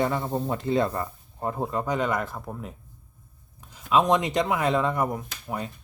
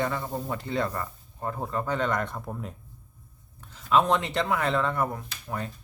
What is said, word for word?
แล้วนะครับผมงวดที่แล้วก็ขอโทษขออภัยหลายๆครับผมนี่เอางวดนี้จัดมาให้แล้วนะครับผมหวย